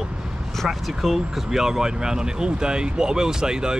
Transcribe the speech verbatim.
practical because we are riding around on it all day. What I will say though